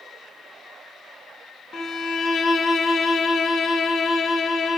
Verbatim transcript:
(no speech)